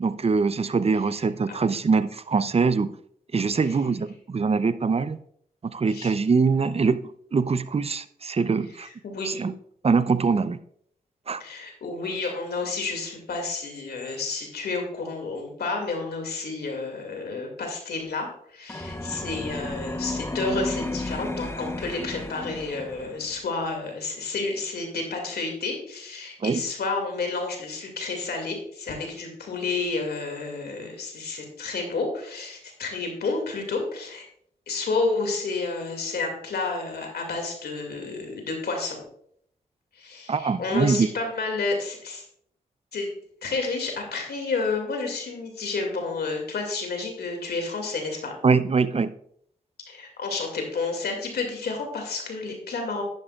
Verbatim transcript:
Donc, euh, que ce soit des recettes traditionnelles françaises ou... Et je sais que vous, vous, a- vous en avez pas mal, entre les tagines et le, le couscous, c'est le, c'est un, Oui. un incontournable. Oui, on a aussi, je sais pas si, euh, si tu es au courant ou pas, mais on a aussi euh, pastella. C'est euh, c'est deux recettes différentes, donc on peut les préparer euh, soit euh, c'est c'est c'est des pâtes feuilletées et Oui, soit on mélange le sucré salé. C'est avec du poulet, euh, c'est c'est très beau, c'est très bon plutôt. Soit où c'est euh, c'est un plat euh, à base de de poisson. ah, On a oui, aussi pas de- mal. euh, C'est c'est très riche. Après, euh, moi je suis mitigée. Bon, euh, toi, j'imagine que tu es français, n'est-ce pas? oui, oui, oui. Enchanté. Bon, c'est un petit peu différent parce que les plats marocains